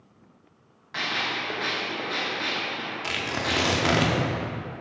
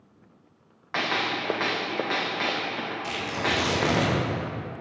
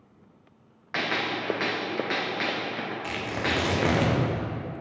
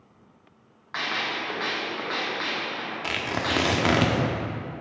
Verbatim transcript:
(no speech)